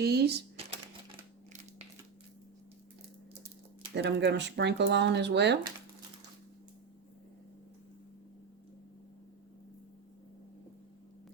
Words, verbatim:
that I'm going to sprinkle on as well.